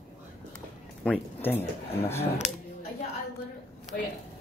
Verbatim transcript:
Wait, dang it. I messed up. Uh, yeah, I literally... Wait.